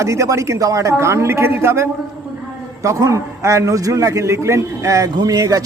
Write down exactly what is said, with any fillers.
দিতে পারি, কিন্তু আমার একটা গান লিখে দিতে হবে। তখন নজরুল নাকি লিখলেন ঘুমিয়ে গেছে